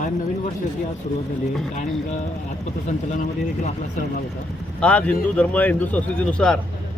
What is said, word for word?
नवीन वर्षाची आज सुरुवात झाली आहे आणि आज पथसंचलनामध्ये देखील आपला सहभाग होता. आज हिंदू धर्म हिंदू संस्कृतीनुसार